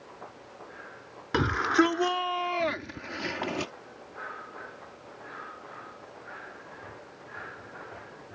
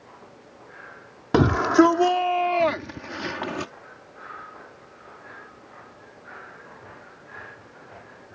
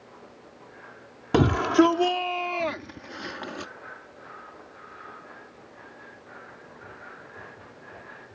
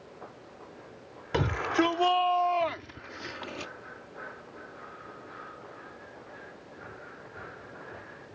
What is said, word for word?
To war!